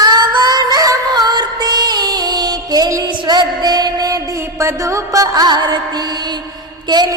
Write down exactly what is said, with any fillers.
मूर्ती केली श्रद्धेने दीप धूप आरती केली